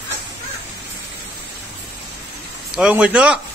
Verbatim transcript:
Ôi, ông nghịch nữa.